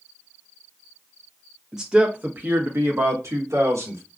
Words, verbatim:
Its depth appeared to be about two thousand